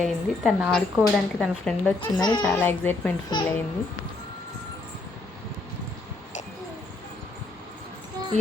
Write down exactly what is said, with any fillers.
అయింది. తను ఆడుకోవడానికి తన ఫ్రెండ్ వచ్చిందని చాలా ఎగ్జైట్మెంట్ ఫీల్ అయింది.